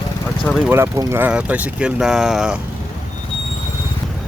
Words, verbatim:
At sorry, wala pong uh, tricycle na